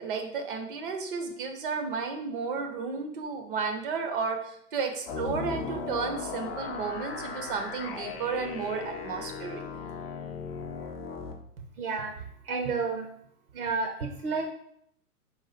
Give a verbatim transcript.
like the emptiness just gives our mind more room to wander or to explore and to turn simple moments into something deeper and more atmospheric. Yeah, and um, uh, it's like